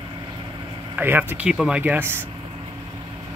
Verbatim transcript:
I have to keep them, I guess.